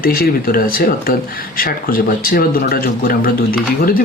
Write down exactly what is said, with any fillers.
তেইশের ভিতরে আছে, অর্থাৎ ষাট খুঁজে পাচ্ছি। এবার দুটোটা যোগ করে আমরা দুই দিয়ে কি করে দিব,